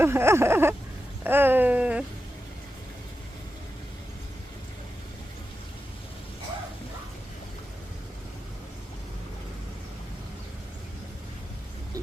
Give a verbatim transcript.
เออ